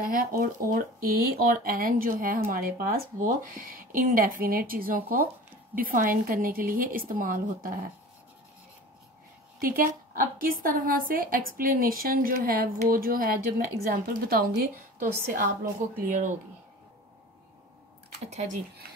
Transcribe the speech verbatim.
है और और ए और एन जो है हमारे पास वो इनडेफिनेट चीज़ों को डिफाइन करने के लिए इस्तेमाल होता है। ठीक है, अब किस तरह से एक्सप्लेनेशन जो है वो जो है जब मैं एग्जांपल बताऊंगी तो उससे आप लोगों को क्लियर होगी। अच्छा जी,